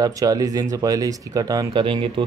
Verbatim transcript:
आप चालीस दिन से पहले इसकी कटान करेंगे तो